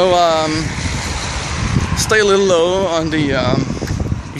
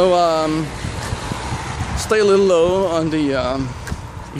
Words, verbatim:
So um, stay a little low on the um,